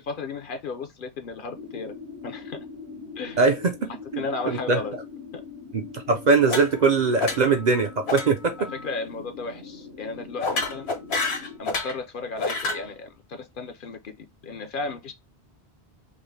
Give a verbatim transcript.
الفتره دي من حياتي ببص لقيت ان الهارت تيرا. ايوه حسيت ان انا عامل حاجه غلط. انت حرفيا نزلت كل افلام الدنيا حرفيا. على فكره الموضوع ده وحش، يعني انا دلوقتي مثلا انا مضطر اتفرج على يعني مضطر استنى الفيلم الجديد لان فعلا مفيش